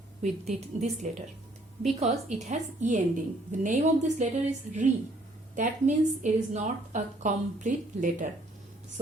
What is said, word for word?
with this letter because it has E ending. The name of this letter is Re. That means it is not a complete letter.